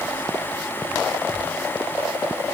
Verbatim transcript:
(no speech)